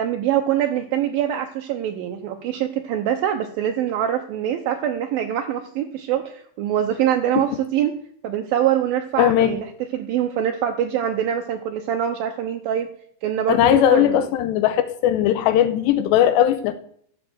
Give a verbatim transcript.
بنهتم بيها وكنا بنهتم بيها بقى على السوشيال ميديا. يعني احنا اوكي شركه هندسه بس لازم نعرف الناس عارفه ان احنا يا جماعه احنا مبسوطين في الشغل والموظفين عندنا مبسوطين، فبنصور ونرفع نحتفل بيهم، فنرفع البيج عندنا مثلا كل سنه ومش عارفه مين. طيب كنا برضه انا عايزه اقول لك اصلا ان بحس ان الحاجات دي بتغير قوي في